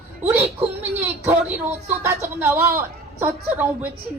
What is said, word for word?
우리 국민이 결의로 쏟아져 나와 저처럼 외친